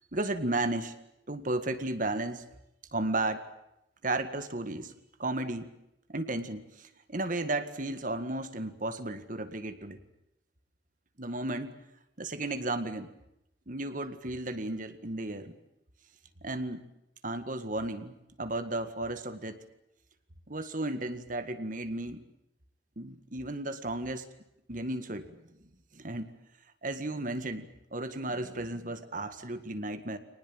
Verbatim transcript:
because it managed to perfectly balance combat, character stories, comedy, and tension in a way that feels almost impossible to replicate today. The moment the second exam began, you could feel the danger in the air, and Anko's warning about the forest of death was so intense that it made me even the strongest genin sweat. And as you mentioned, Orochimaru's presence was absolutely nightmare